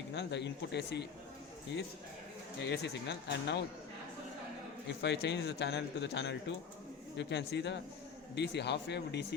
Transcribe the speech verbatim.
signal, the input A C is A C signal, and now if I change the channel to the channel two, you can see the D C half wave D C